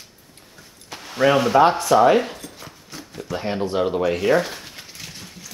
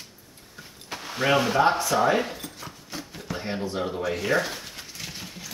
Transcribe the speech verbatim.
Around the back side, get the handles out of the way here.